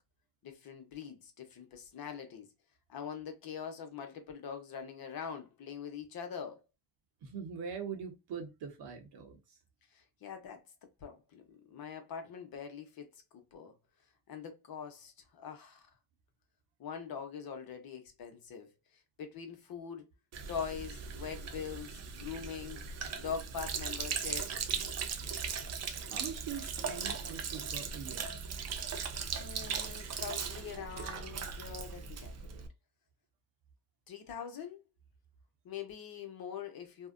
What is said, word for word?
different breeds, different personalities. I want the chaos of multiple dogs running around, playing with each other. Where would you put the five dogs? Yeah, that's the problem. My apartment barely fits Cooper, and the cost. Ah, one dog is already expensive. Between food, toys, vet bills, grooming, dog park membership. How much do you spend on Cooper a year? Mm, probably around, uh, let me calculate. three thousand? Maybe more if you